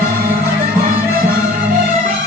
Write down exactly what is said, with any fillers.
(no speech)